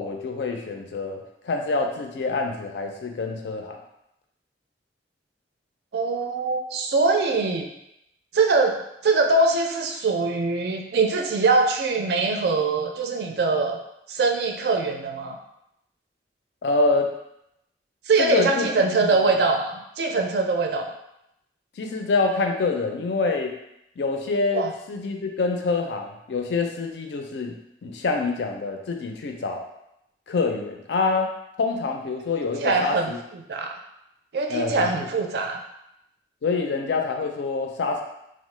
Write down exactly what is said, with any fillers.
我就会选择看是要自接案子还是跟车行。哦，所以这个这个东西是属于你自己要去媒合，就是你的生意客源的吗？呃，是有点像计程车的味道吗？计程车的味道。其实这要看个人，因为有些司机是跟车行，有些司机就是像你讲的自己去找客源啊。通常比如说有一个砂石，很复杂，因为听起来很复杂，嗯、所以人家才会说砂